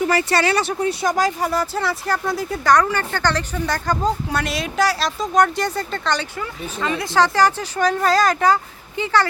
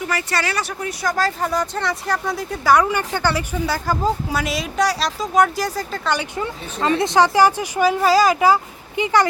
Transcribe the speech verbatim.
My channel, আশা করি সবাই ভালো আছেন। আজকে আপনাদেরকে দারুণ একটা কালেকশন দেখাবো, মানে এটা এত গর্জিয়াস একটা কালেকশন। আমাদের সাথে আছে সোহেল ভাইয়া। এটা কি কালেকশন?